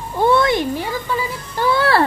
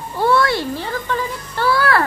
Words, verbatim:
Uy, meron pala nito.